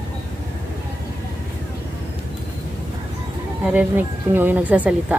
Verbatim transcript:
Naririnig po nyo yung nagsasalita.